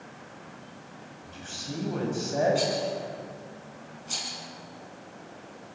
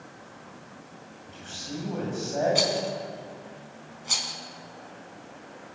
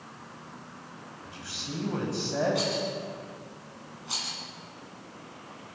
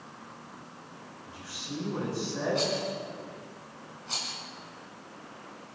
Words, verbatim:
Did you see what it said?